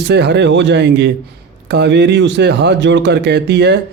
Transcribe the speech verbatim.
से हरे हो जाएंगे। कावेरी उसे हाथ जोड़कर कहती है,